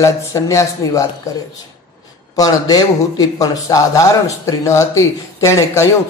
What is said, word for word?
સંન્યાસની વાત કરે છે, પણ દેવહૂતિ પણ સાધારણ સ્ત્રી ન હતી. તેણે કહ્યું